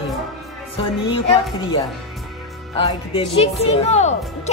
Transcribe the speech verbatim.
Soninho com a cria. Ai, que delícia. Chiquinho.